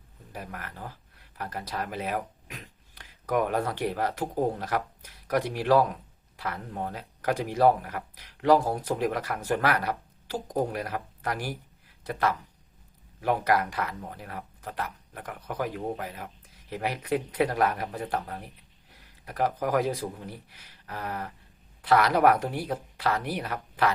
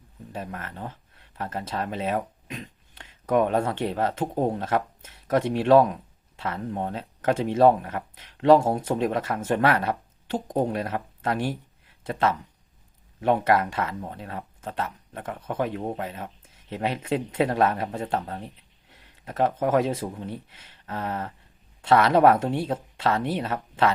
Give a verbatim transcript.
ได้มาเนาะผ่านการใช้มาแล้ว ก็เราสังเกตว่าทุกองค์นะครับก็จะมีร่องฐานหมอเนี่ยก็จะมีร่องนะครับร่องของสมเด็จวัดระฆังส่วนมากนะครับทุกองค์เลยนะครับตอนนี้จะต่ำร่องกลางฐานหมอนี่นะครับก็ต่ำแล้วก็ค่อยๆโยกไปนะครับเห็นไหมเส้นเส้นกลางๆนะครับมันจะต่ำทางนี้แล้วก็ค่อยๆโยกสูงตรงนี้อ่าฐานระหว่างตรงนี้กับฐานนี้นะครับฐาน